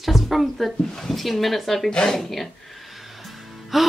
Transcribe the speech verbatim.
just from the ten minutes I've been sitting here.